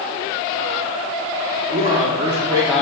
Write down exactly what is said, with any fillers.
You are on first break.